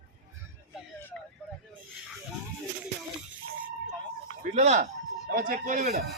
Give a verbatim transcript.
বিটলা দা আবার চেক করে বেটা।